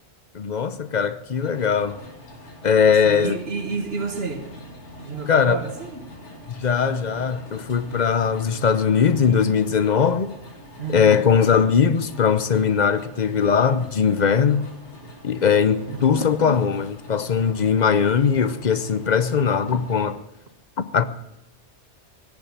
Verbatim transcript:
Nossa, cara, que legal. Sim, e, É, e, e você? Nunca foi pra nada cara, assim? já, já, eu fui para os Estados Unidos em dois mil e dezenove, é, com os amigos, para um seminário que teve lá de inverno, e- é, em Tulsa, Oklahoma. A gente passou um dia em Miami e eu fiquei assim impressionado com a, a